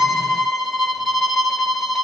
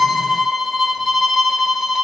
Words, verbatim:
(no speech)